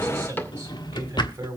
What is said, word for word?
This is simple. Give him fair